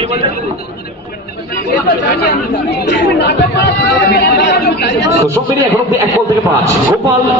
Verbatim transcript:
সুন্দরী এখন অব্দি এক বল থেকে পাঁচ গোপাল